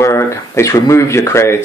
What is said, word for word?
work, it's removed your creativity.